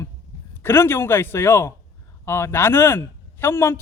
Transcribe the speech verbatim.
그런 경우가 있어요. 어, 나는 현멈